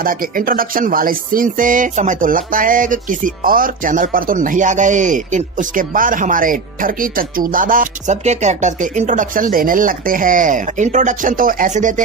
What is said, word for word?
राधा के इंट्रोडक्शन वाले सीन से समय तो लगता है कि किसी और चैनल पर तो नहीं आ गए, लेकिन उसके बाद हमारे ठरकी चच्चू दादा सबके कैरेक्टर्स के इंट्रोडक्शन देने लगते हैं। इंट्रोडक्शन तो ऐसे देते